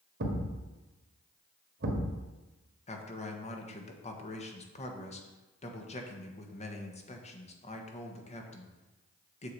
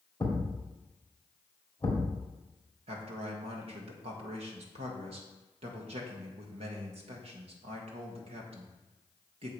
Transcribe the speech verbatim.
After I monitored the operation's progress, double-checking it with many inspections, I told the captain, "It